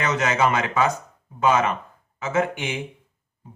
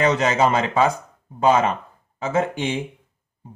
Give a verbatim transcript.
हो जाएगा हमारे पास बारह। अगर ए